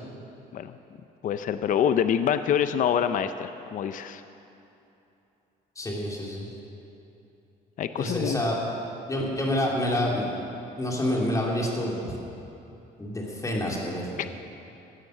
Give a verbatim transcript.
Bueno, puede ser, pero uh, The Big Bang Theory es una obra maestra, como dices. Sí, sí, sí. Hay Es- cosas muy... esa, yo, yo me la, me la- no sé, me, me la he visto decenas de veces.